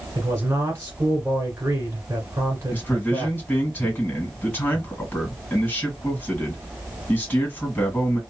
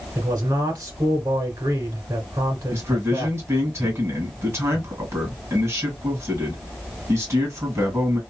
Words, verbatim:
It was not schoolboy greed that prompted his provisions being taken in, the time proper, and the ship well fitted, he steered for Babbo